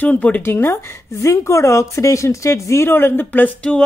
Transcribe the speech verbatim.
டூன்னு போட்டுட்டீங்கன்னா ஜிங்கோட oxidation state ஜீரோல இருந்து plus டூவா